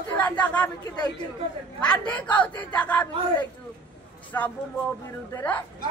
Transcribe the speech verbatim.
जगह बिकी भांडी कौती जगह बिकी सब मो विरुद्ध